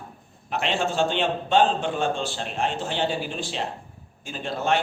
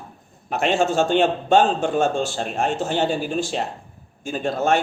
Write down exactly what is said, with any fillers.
Makanya satu-satunya bank berlabel syariah itu hanya ada di Indonesia. Di negara lain